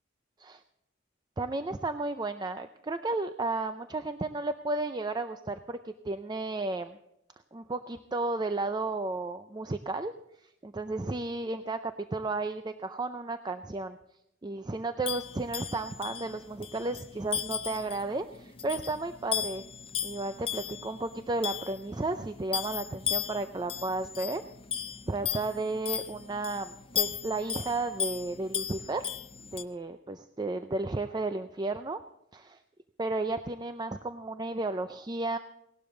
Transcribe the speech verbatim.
También está muy buena. Creo que al- a mucha gente no le puede llegar a gustar porque tiene un poquito de lado musical. Entonces sí, en cada capítulo hay de cajón una canción. Y si no te gus- si no eres tan fan de los musicales, quizás no te agrade, pero está muy padre. Igual te platico un poquito de la premisa si te llama la atención para que la puedas ver. Trata de una, que es la hija de, de Lucifer, de, pues, de- del jefe del infierno, pero ella tiene más como una ideología